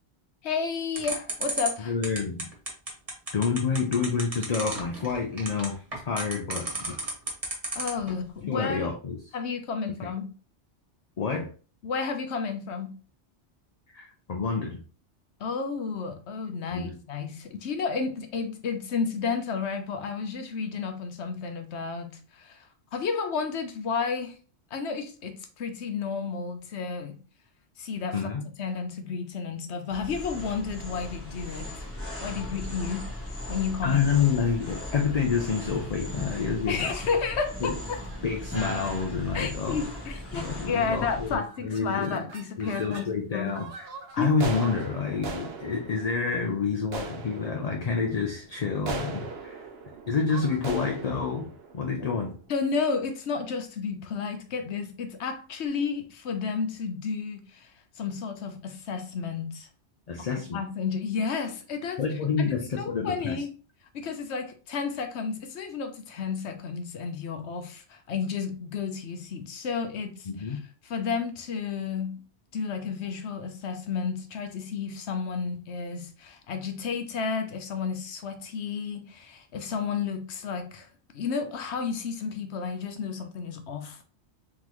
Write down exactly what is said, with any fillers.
Hey, what's up? Good. Doing great, doing great. Just got off my flight, you know, tired, but Oh, chilling at the where office. have you coming from? What? Where have you coming from? From London. Oh, oh, nice, Mhm. nice. Do you know it, it it's incidental, right? But I was just reading up on something about. Have you ever wondered why? I know it's it's pretty normal to see that flight Mhm. attendant to greeting and stuff, but have you ever wondered why they do it? Why they greet you when you I come? don't know, like everything just seems so fake, man. It's just like fake, fake smiles and like, oh, like Yeah, that awkward plastic smile faces, that just disappears go once straight you go. down. I always wonder, like, i- is there a reason why they do that? Like, can they just chill? And is it just to be polite though? What are they doing? So no, it's not just to be polite. Get this, it's actually for them to do some sort of assessment of the Assessment. passenger. Yes, it does, What, what do you and mean it's so assessment of the past? funny because it's like ten seconds. It's not even up to ten seconds, and you're off, and you just go to your seat. So it's Mhm. for them to do like a visual assessment, try to see if someone is agitated, if someone is sweaty, if someone looks like, you know how you see some people and you just know something is off.